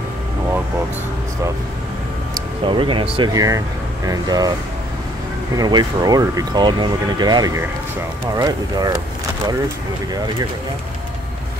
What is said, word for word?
logbooks and stuff. So we're gonna sit here and uh, we're gonna wait for our order to be called, and then we're gonna get out of here. So, all right, we got our butters. We're gonna get out of here right now.